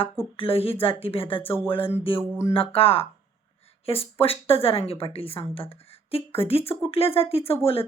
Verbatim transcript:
कुठलंही जातीभेदाचं वळण देऊ नका, हे स्पष्ट जरांगे पाटील सांगतात. ती कधीच कुठल्या जातीचं बोलत